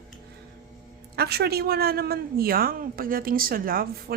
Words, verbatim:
Actually, wala naman yang pagdating sa love.